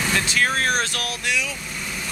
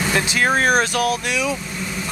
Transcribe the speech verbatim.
Interior is all new.